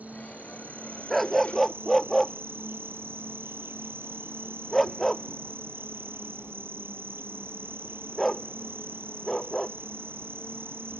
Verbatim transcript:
(no speech)